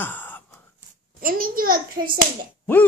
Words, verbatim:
Let me do a cursor. Woo!